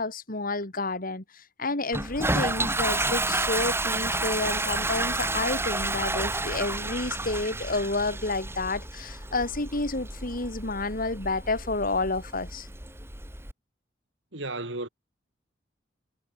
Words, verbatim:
a small garden, and everything that looks so peaceful. And sometimes I think that if every state uh, worked like that, uh, cities would feel manual better for all of us. Yeah, you're